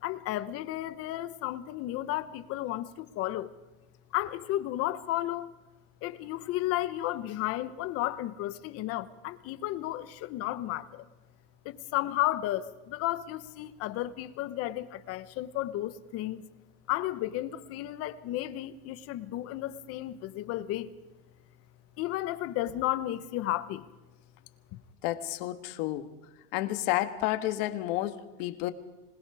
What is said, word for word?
and every day there is something new that people wants to follow, and if you do not follow it you feel like you are behind or not interesting enough, and even though it should not matter it somehow does because you see other people getting attention for those things, and you begin to feel like maybe you should do in the same visible way even if it does not makes you happy. That's so true. And the sad part is that most people